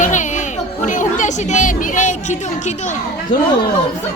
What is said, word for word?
우리 홍자 시대 미래의 기둥 기둥. 그럼